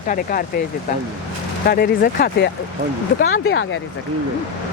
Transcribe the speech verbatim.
ਤੁਹਾਡੇ ਘਰ ਭੇਜ ਦਿੱਤਾ, ਤੁਹਾਡੇ ਰਿਜ਼ਕ ਖਾਤੇ ਦੁਕਾਨ ਤੇ ਆ ਗਿਆ ਰਿਜ਼ਕ।